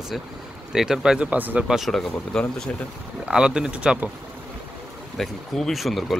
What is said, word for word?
আছে, তো এটার প্রাইসও পাঁচ হাজার পাঁচশো টাকা পড়বে। ধরেন তো সেটা আলাউদ্দিন একটু চাপো, দেখেন খুবই সুন্দর কোয়ালিটি।